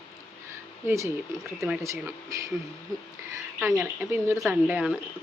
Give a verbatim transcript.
ഇനി ചെയ്യും, കൃത്യമായിട്ട് ചെയ്യണം. അങ്ങനെ അപ്പോൾ ഇന്നൊരു സൺഡേ ആണ്.